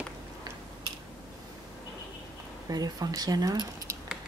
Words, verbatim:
Very functional.